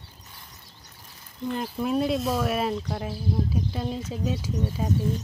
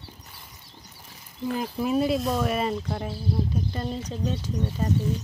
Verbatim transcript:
એક મીંદડી બહુ હેરાન કરે, ટ્રેક્ટર નીચે બેઠી હોય તાપી